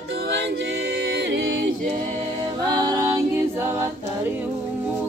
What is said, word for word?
tubanjirije barangiza batari